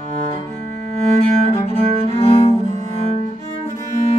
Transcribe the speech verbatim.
(no speech)